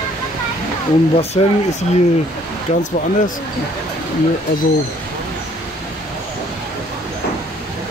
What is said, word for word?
Und Bassin ist hier ganz woanders. Also